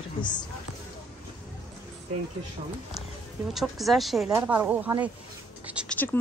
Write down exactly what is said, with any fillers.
Biz. Denke schon. Yo, çok güzel şeyler var. O hani küçük küçük